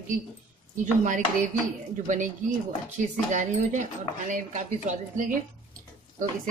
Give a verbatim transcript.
कि ये जो हमारी ग्रेवी जो बनेगी वो अच्छी सी गाढ़ी हो जाए और खाने में काफ़ी स्वादिष्ट लगे। तो इसे